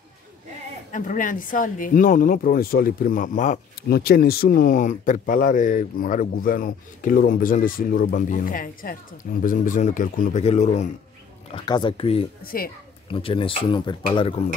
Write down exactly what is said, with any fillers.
È un problema di soldi? No, non ho problema di soldi prima, ma non c'è nessuno per parlare, magari il governo, che loro hanno bisogno del loro bambino. Ok, certo. Non hanno bisogno di qualcuno, perché loro a casa qui sì. non c'è nessuno per parlare con loro.